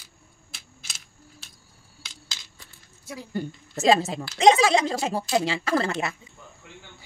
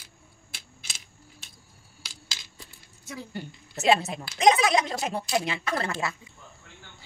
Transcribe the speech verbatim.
Hmm. Tapos ilan mo sa side mo. Ilan sila, ilan mo sa side mo. Side mo yan. Ako naman ang matira.